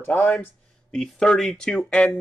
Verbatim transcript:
times. The thirty-two N